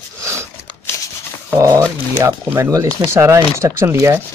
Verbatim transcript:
और ये आपको मैनुअल, इसमें सारा इंस्ट्रक्शन दिया है